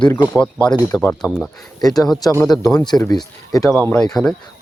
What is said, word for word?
দীর্ঘ পথ পাড়ি দিতে পারতাম না। এটা হচ্ছে আপনাদের ধনসের বীজ, এটাও আমরা এখানে